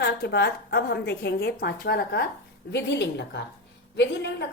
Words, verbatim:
के बाद अब हम देखेंगे पांचवा लकार विधिलिंग लकार। विधिलिंग लकार